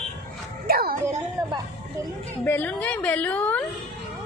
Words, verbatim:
balloon balloon